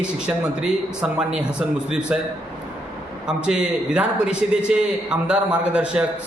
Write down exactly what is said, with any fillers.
शिक्षण मंत्री सन्माननीय हसन मुश्रीफ साहेब, आमचे विधान परिषदेचे आमदार मार्गदर्शक